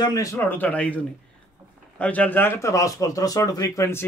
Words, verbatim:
ఎగ్జామినేషన్లో అడుగుతాడు ఐదుని అవి చాలా జాగ్రత్తగా రాసుకోవాలి. Threshold frequency